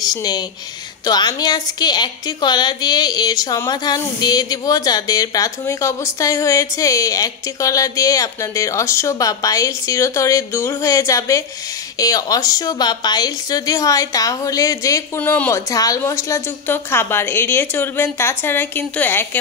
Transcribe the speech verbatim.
নেই। তো আমি আজকে একটি কলা দিয়ে এর সমাধান দিয়ে দিব। যাদের প্রাথমিক অবস্থায় হয়েছে এই একটি কলা দিয়ে আপনাদের অশ্ব বা পাইলস চিরতরে দূর হয়ে যাবে। এই অশ্ব বা পাইলস যদি হয় তাহলে যে কোনো ঝাল মশলাযুক্ত খাবার এড়িয়ে চলবেন, তাছাড়া কিন্তু একে